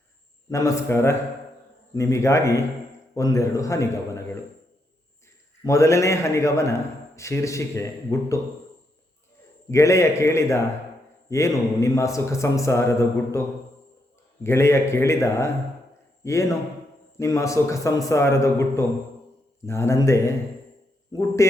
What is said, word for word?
ನಮಸ್ಕಾರ. ನಿಮಗಾಗಿ ಒಂದೆರಡು ಹನಿಗವನಗಳು. ಮೊದಲನೇ ಹನಿಗವನ ಶೀರ್ಷಿಕೆ ಗುಟ್ಟು. ಗೆಳೆಯ ಕೇಳಿದ, ಏನು ನಿಮ್ಮ ಸುಖ ಸಂಸಾರದ ಗುಟ್ಟು? ಗೆಳೆಯ ಕೇಳಿದ, ಏನು ನಿಮ್ಮ ಸುಖ ಸಂಸಾರದ ಗುಟ್ಟು? ನಾನಂದೆ, ಗುಟ್ಟೆ